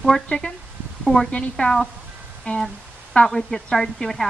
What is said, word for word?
four chickens, four guinea fowls, and thought we'd get started and see what happens.